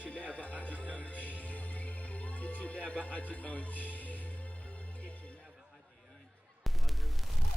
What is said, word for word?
te leva adiante, que te leva adiante, que te leva adiante. Valeu.